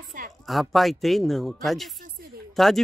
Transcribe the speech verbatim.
Rapaz, tem não. Tá, de, tá